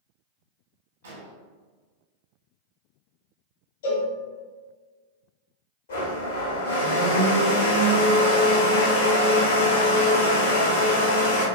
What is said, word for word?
(no speech)